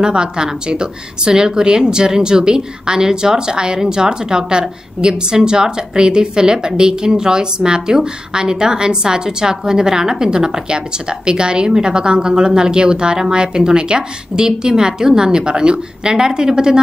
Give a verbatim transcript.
വാഗ്ദാനം ചെയ്തു. Sunil Kurian, Jerin Jubi, Anil George, Irene George, doctor Gibson George, Preethi Philip, deacon Royce Mathew, Anitha and Saju ചാക്കു എന്നിവരാണ് പിന്തുണ പ്രഖ്യാപിച്ചത്. വികാരിയും ഇടവകാംഗങ്ങളും നൽകിയ ഉദാരമായ പിന്തുണയ്ക്ക് ദീപ്തി മാത്യു നന്ദി പറഞ്ഞു. രണ്ടായിരത്തി ഇരുപത്തിനാല്